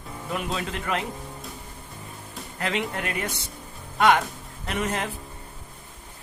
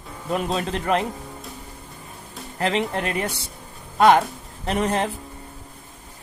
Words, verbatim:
Don't go into the drawing. Having a radius r, and we have